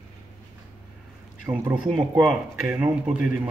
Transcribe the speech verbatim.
C'è un profumo qua che non potete immaginare.